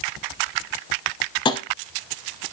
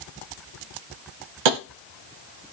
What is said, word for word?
(no speech)